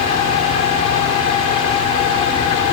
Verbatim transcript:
(no speech)